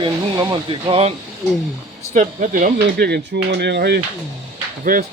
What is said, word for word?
เป็นห้องน้ำมันติดข้างสเต็ปถ้าติดน้ำจะเปลี่ยนชูมันยังให้เวส